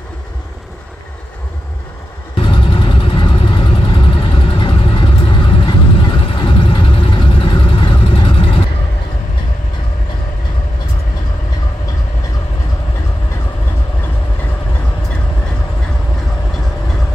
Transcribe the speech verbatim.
(no speech)